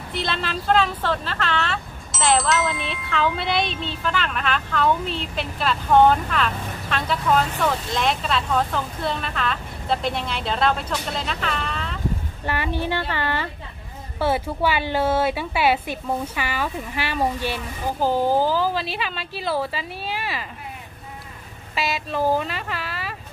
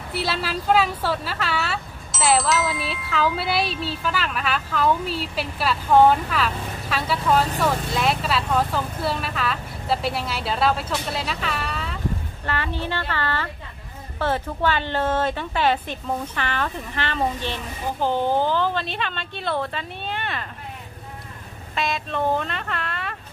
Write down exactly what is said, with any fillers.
จีรนันท์ฝรั่งสดนะคะแต่ว่าวันนี้เขาไม่ได้มีฝรั่งนะคะเขามีเป็นกระท้อนค่ะทั้งกระท้อนสดและกระท้อนทรงเครื่องนะคะจะเป็นยังไงเดี๋ยวเราไปชมกันเลยนะคะร้านนี้นะคะเปิดทุกวันเลยตั้งแต่สิบโมงเช้าถึงห้าโมงเย็นโอ้โหวันนี้ทำมากี่โลจ้ะเนี่ยแปดโลนะคะ